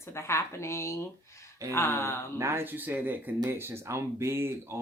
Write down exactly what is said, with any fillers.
to the happening. And um, now that you say that, connections, I'm big on